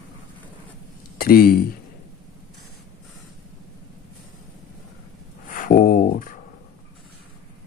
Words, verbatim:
three, four,